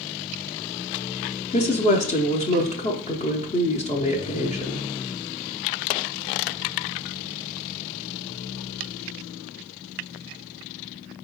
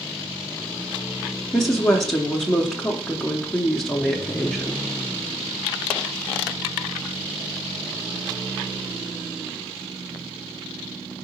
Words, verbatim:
Missus Weston was most comfortably pleased on the occasion.